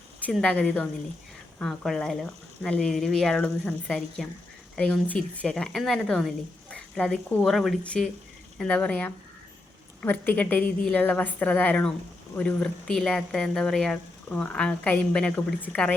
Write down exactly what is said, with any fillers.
ചിന്താഗതി തോന്നില്ലേ? ആ കൊള്ളാമല്ലോ, നല്ല രീതിയിൽ ഇയാളോടൊന്ന് സംസാരിക്കാം, അല്ലെങ്കിൽ ഒന്ന് ചിരിച്ചേക്കാം എന്ന് തന്നെ തോന്നില്ലേ? അല്ലാതെ കൂറ പിടിച്ച് എന്താ പറയുക, വൃത്തികെട്ട രീതിയിലുള്ള വസ്ത്രധാരണവും ഒരു വൃത്തിയില്ലാത്ത എന്താ പറയുക കരിമ്പനൊക്കെ പിടിച്ച് കറ